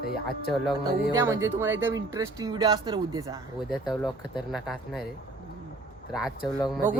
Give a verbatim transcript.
तर आजच्या व्लॉग मध्ये उद्या म्हणजे तुम्हाला एकदम इंटरेस्टिंग व्हिडिओ असणार उद्याचा उद्याचा व्लॉग खतरनाक असणार आहे. तर आजच्या व्लॉग मध्ये